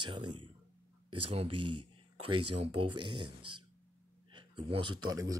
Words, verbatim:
telling you, it's going to be crazy on both ends. The ones who thought they was